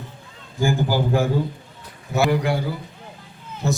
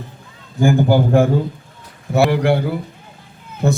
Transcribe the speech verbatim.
జయంత్ బాబు గారు, రావు గారు,